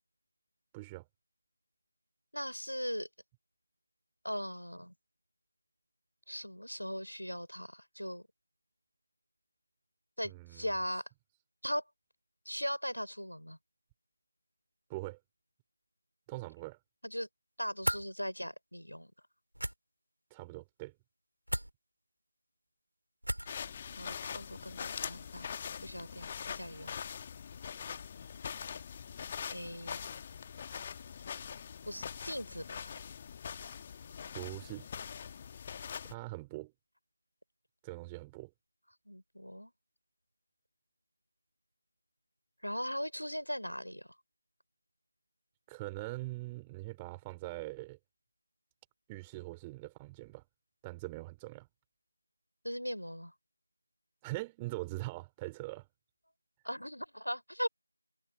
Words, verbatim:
不需要。那是呃什么时候需要它？就在嗯，家，他需要带它出门吗？不会，通常不会啊，他就大多数是在家里用的。差不多，对。不是，它很薄，这个东西很薄。很薄。然后它会出现在哪里哦？可能你会把它放在浴室或是你的房间吧，但这没有很重要。这是面膜吗？嘿，你怎么知道啊？太扯了。